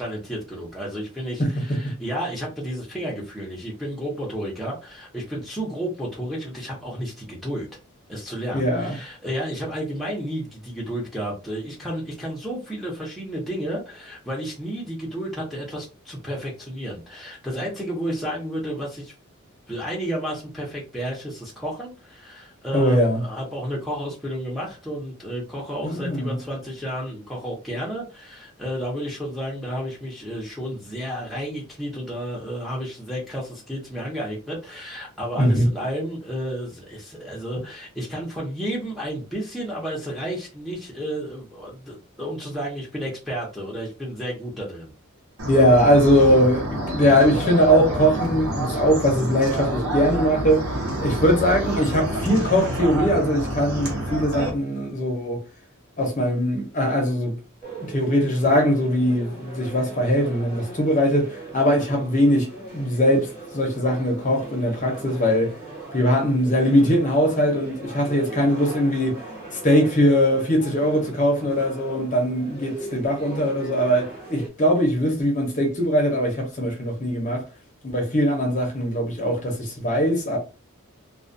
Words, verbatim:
talentiert genug. Also ich bin nicht, ja, ich habe dieses Fingergefühl nicht. Ich bin Grobmotoriker, ich bin zu grobmotorisch und ich habe auch nicht die Geduld, es zu lernen. Ja, ja, ich habe allgemein nie die Geduld gehabt. Ich kann, ich kann so viele verschiedene Dinge, weil ich nie die Geduld hatte, etwas zu perfektionieren. Das Einzige, wo ich sagen würde, was ich einigermaßen perfekt beherrsche, ist das Kochen. Oh, ja. äh, habe auch eine Kochausbildung gemacht und äh, koche auch seit über zwanzig Jahren, koche auch gerne. Äh, da würde ich schon sagen, da habe ich mich äh, schon sehr reingekniet und da äh, habe ich sehr krasse Skills mir angeeignet. Aber alles mhm. in allem, äh, ist, also ich kann von jedem ein bisschen, aber es reicht nicht, äh, um zu sagen, ich bin Experte oder ich bin sehr gut da drin. Ja, also ja, ich finde auch, Kochen ist auch, was ich leidenschaftlich gerne mache. Ich würde sagen, ich habe viel Kochtheorie, also ich kann viele Sachen so aus meinem, also so theoretisch sagen, so wie sich was verhält und man das zubereitet, aber ich habe wenig selbst solche Sachen gekocht in der Praxis, weil wir hatten einen sehr limitierten Haushalt und ich hatte jetzt keine Lust, irgendwie Steak für vierzig Euro zu kaufen oder so und dann geht es den Bach runter oder so, aber ich glaube, ich wüsste, wie man Steak zubereitet, aber ich habe es zum Beispiel noch nie gemacht und bei vielen anderen Sachen glaube ich auch, dass ich es weiß,